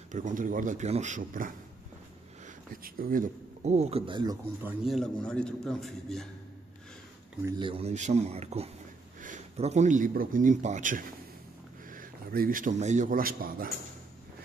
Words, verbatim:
Per quanto riguarda il piano sopra, vedo, oh che bello, compagnie lagunari truppe anfibie, con il leone di San Marco, però con il libro, quindi in pace. L'avrei visto meglio con la spada.